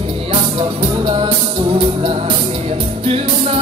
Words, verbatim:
e as loucuras toda minha.